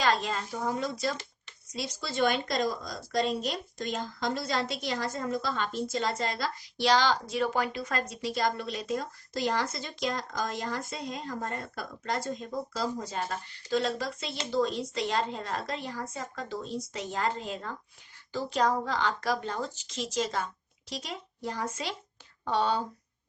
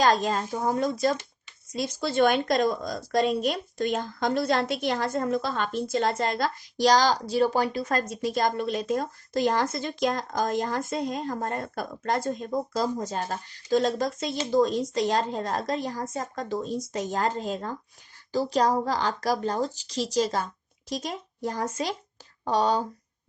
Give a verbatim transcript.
आ गया है। तो हम लोग जब स्लीव्स को ज्वाइन कर करेंगे तो यहाँ हम लोग जानते हैं कि यहाँ से हम लोग का हाफ इंच चला जाएगा या जीरो पॉइंट टू फाइव जितने के आप लोग लेते हो। तो यहाँ से जो क्या यहाँ से है हमारा कपड़ा जो है वो कम हो जाएगा। तो लगभग से ये दो इंच तैयार रहेगा। अगर यहाँ से आपका दो इंच तैयार रहेगा तो क्या होगा, आपका ब्लाउज खींचेगा। ठीक है, यहाँ से आ,